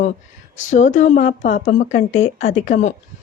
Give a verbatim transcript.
సోదోమ పాపము కంటే అధికము.